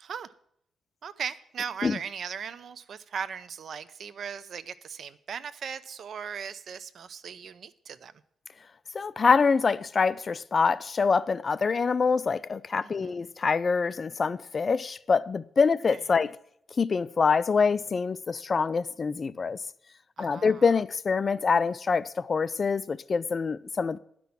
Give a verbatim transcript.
Huh. Okay. Now, are there any other animals with patterns like zebras that get the same benefits, or is this mostly unique to them? So, patterns like stripes or spots show up in other animals like Hmm. okapis, tigers, and some fish, but the benefits Okay. like keeping flies away seems the strongest in zebras. Uh, there have been Ah. experiments adding stripes to horses, which gives them some of